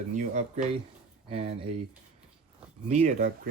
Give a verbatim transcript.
A new upgrade and a needed upgrade.